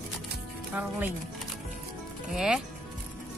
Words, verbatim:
Marling. Oke.